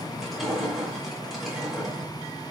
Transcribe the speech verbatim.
(no speech)